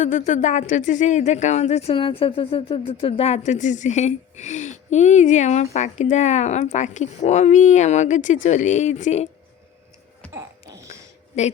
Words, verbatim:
তো দাঁত হচ্ছে, এই দেখো আমাদের সোনা ছোট ছোট দুটো দাঁত হচ্ছে। এই যে আমার পাখিটা, আমার পাখি কমই আমার কাছে চলে এসেছে।